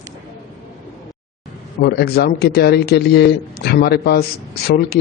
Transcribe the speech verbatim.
और एग्ज़ाम की तैयारी के लिए हमारे पास सोल की